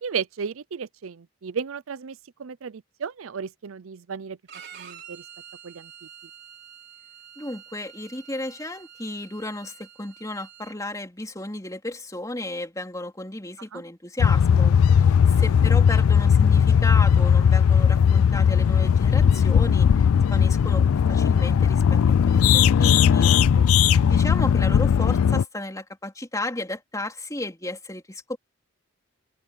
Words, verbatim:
Invece i riti recenti vengono trasmessi come tradizione o rischiano di svanire più facilmente rispetto a quelli antichi? Dunque, i riti recenti durano se continuano a parlare ai bisogni delle persone e vengono condivisi con Ah-ah. entusiasmo. Se però perdono significato o non vengono raccontati alle nuove generazioni, svaniscono più facilmente rispetto a quelli traditivi. Diciamo che la loro forza sta nella capacità di adattarsi e di essere riscoperti.